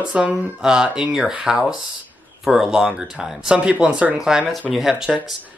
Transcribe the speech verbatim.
Them uh, in your house for a longer time. Some people in certain climates, when you have chicks,